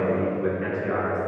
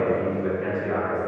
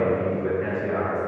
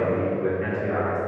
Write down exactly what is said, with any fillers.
with Antiochus